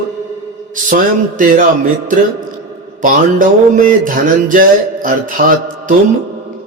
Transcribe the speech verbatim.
स्वयं तेरा मित्र, पांडवों में धनंजय अर्थात तुम